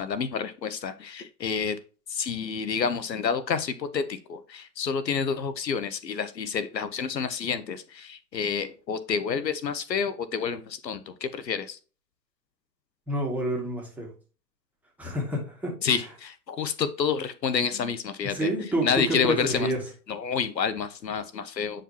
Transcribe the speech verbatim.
la misma respuesta. Eh, si, digamos, en dado caso hipotético, solo tienes dos opciones y las, y se, las opciones son las siguientes. Eh, o te vuelves más feo o te vuelves más tonto. ¿Qué prefieres? No, volverme más feo. Sí, justo todos responden esa misma, fíjate. ¿Sí? ¿Tú, tú Nadie qué quiere volverse más... preferirías? No, igual, más, más, más feo.